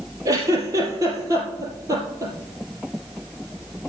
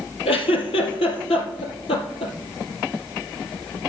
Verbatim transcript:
(no speech)